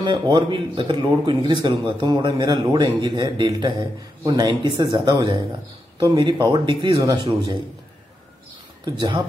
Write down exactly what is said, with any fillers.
मैं और भी अगर लोड को इंक्रीज करूंगा तो मेरा लोड एंगल है डेल्टा है वो नब्बे से ज्यादा हो जाएगा, तो मेरी पावर डिक्रीज होना शुरू हो जाएगी। तो जहां